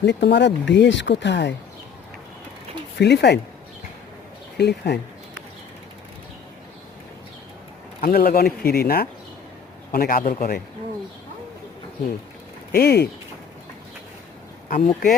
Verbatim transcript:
মানে তোমার দেশ কোথায়? ফিলিপাইন। ফিলিপাইন আমাদের লোক অনেক ফ্রি না, অনেক আদর করে। হুম এই আম্মুকে